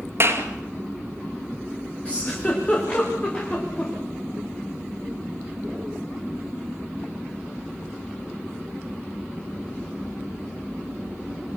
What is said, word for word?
(no speech)